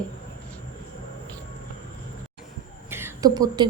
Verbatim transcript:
তো প্রত্যেক